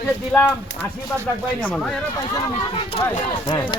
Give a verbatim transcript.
দিলাম আশীর্বাদ রাখবাই না আমার।